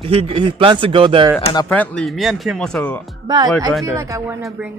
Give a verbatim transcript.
he he plans to go there, and apparently me and Kim also but were going there. But I feel there. like I want to bring